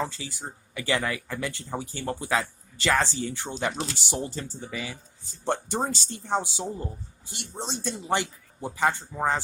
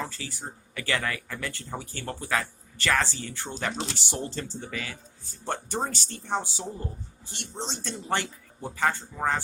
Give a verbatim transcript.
Chaser. Again, I, I mentioned how he came up with that jazzy intro that really sold him to the band. But during Steve Howe's solo, he really didn't like what Patrick Moraz